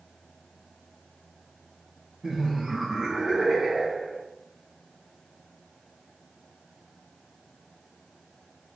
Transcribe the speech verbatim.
(no speech)